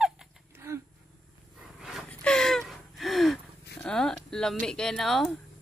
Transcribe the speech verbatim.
Đó, là mẹ cái nó